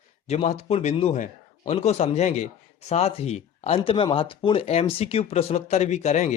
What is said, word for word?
जो महत्वपूर्ण बिंदु हैं उनको समझेंगे, साथ ही अंत में महत्वपूर्ण एमसीक्यू प्रश्नोत्तर भी करेंगे।